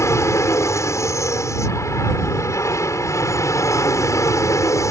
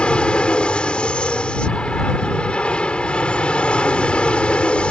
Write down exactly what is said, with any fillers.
(no speech)